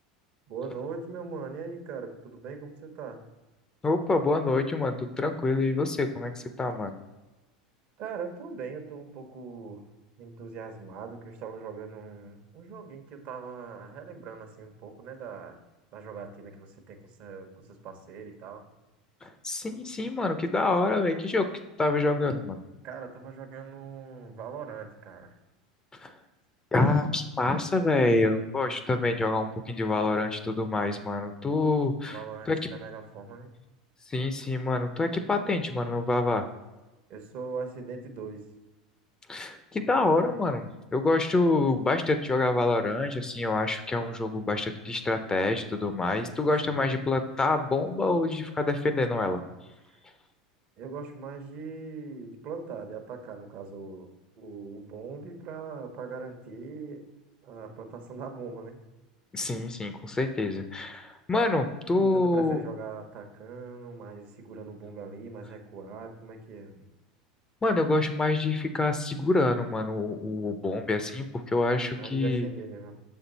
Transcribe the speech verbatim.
Boa noite, meu mano. E aí, cara? Tudo bem? Como você tá? Opa, boa noite, mano. Tudo tranquilo. E você, como é que você tá, mano? Cara, eu tô bem. Eu tô um pouco entusiasmado que eu estava jogando um, um joguinho que eu tava relembrando assim um pouco, né, da, da jogatina que você tem com, seu, com seus parceiros e tal. Sim, sim, mano. Que da hora, velho. Que jogo que tu tava jogando, mano? Cara, eu tava jogando um Valorant, cara. Ah, que massa, velho. Eu gosto também de jogar um pouquinho de Valorant e tudo mais, mano. Tu, tu é Valorant da que... melhor forma, né? Sim, sim, mano. Tu é que patente, mano, no Vavá. Eu sou Acidente dois. Que da hora, mano. Eu gosto bastante de jogar Valorant, assim. Eu acho que é um jogo bastante de estratégia e tudo mais. Tu gosta mais de plantar a bomba ou de ficar defendendo ela? Eu gosto mais de, de plantar, de atacar, no caso, o, o, o bombe pra, pra garantir a plantação da bomba, né? Sim, sim, com certeza. Mano, E tu prefere tu jogar atacando, mais segurando o bomba ali, mais recuado? Como é que é? Mano, eu gosto mais de ficar segurando, mano, o, o bombe assim, porque eu acho Mais de que defender, né? Não?